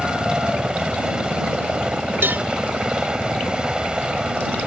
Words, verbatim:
(no speech)